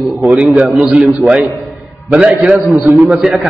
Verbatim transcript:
horinga Muslims waye ba za a kira su musulmi ma sai aka